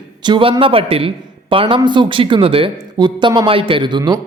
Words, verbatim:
ചുവന്ന പട്ടിൽ പണം സൂക്ഷിക്കുന്നത് ഉത്തമമായി കരുതുന്നു.